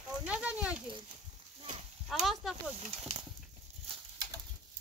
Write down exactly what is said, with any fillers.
او نزنی آجی. آواز تا خود بی.